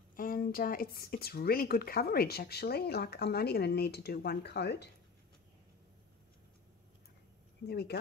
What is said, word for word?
And uh, it's, it's really good coverage actually. Like I'm only going to need to do one coat. There we go.